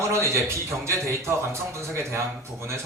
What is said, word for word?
다음으로는 이제 비경제 데이터 감성 분석에 대한 부분을